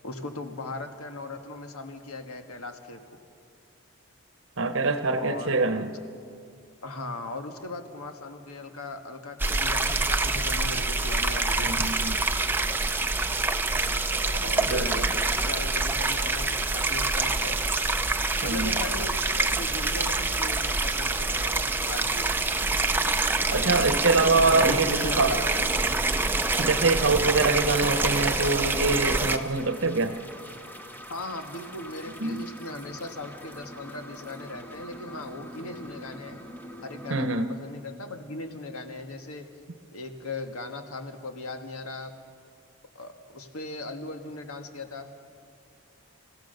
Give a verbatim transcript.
उसको तो भारत के नवरत्नों में शामिल किया गया है, कैलाश खेर को। हाँ, कैलाश खार के और अच्छे गाने हैं। हाँ, और उसके बाद कुमार सानू के अलका अलका के विवाह से कुछ समय पहले पुरानी वाली जो आई थी, बिल्कुल। अलका के विवाह में जो ये गाना है, तो ये हम्म। सारी से जुड़ने से मुझे मतलब बहुत आज भी याद है। अच्छा, इसके अलावा ये आ- जैसे साउथ वगैरह के गाने होते हैं तो ये सुनना पसंद करते हो क्या? हाँ हाँ बिल्कुल, मेरे प्लेलिस्ट में हमेशा साउथ के दस पंद्रह बीस गाने रहते हैं, लेकिन हाँ वो गिने चुने गाने हैं। हर एक गाना हम्म, को मैं हम्म। पसंद नहीं करता, बट गिने चुने गाने हैं। जैसे एक गाना था, मेरे को अभी याद नहीं आ रहा, अ, उस पे अल्लू अर्जुन ने डांस किया था।